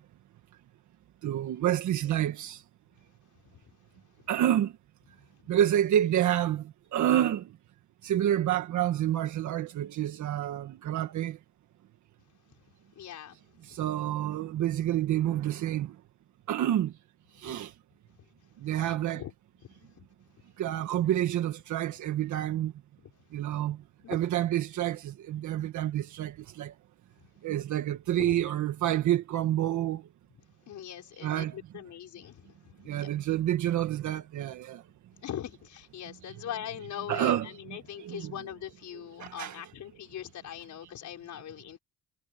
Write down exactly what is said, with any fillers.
to Wesley Snipes because I think they have similar backgrounds in martial arts, which is um, karate. Yeah. So basically, they move the same. They have like a combination of strikes every time. You know, every time they strike, every time they strike, it's like it's like a three or five hit combo. Mm, yes, it, it Right? looks amazing. Yeah. Yeah. Did you, did you notice that? Yeah, yeah. Yes, that's why I know him. I mean, I think he's one of the few um action figures that I know because I'm not really